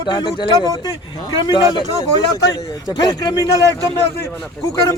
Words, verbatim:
कहाँ तक चले गए? क्रिमिनल हो जाता है, फिर क्रिमिनल एकदम कुकर